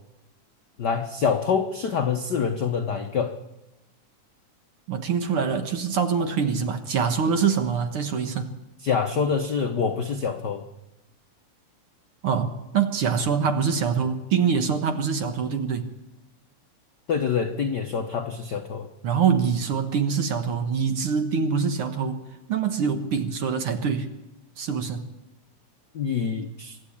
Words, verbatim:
来，小偷是他们四人中的哪一个？我听出来了，就是照这么推理是吧？甲说的是什么啊？再说一声。甲说的是我不是小偷，哦，那甲说他不是小偷，丁也说他不是小偷，对不对？对对对，丁也说他不是小偷。然后乙说丁是小偷，乙知丁不是小偷，那么只有丙说的才对，是不是？乙